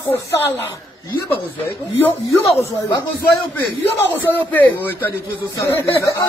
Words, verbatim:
Sala. Yo ba kozwa yo. Yo yo ba kozwa yo. Ba kozwa yo pe. Yo ba kozwa yo pe. Oh, état de trésor sala.